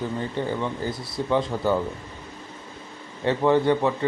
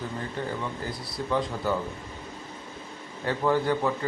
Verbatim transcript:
মেরিটে এবং HSC pass হতে হবে। এরপরে যে পদটি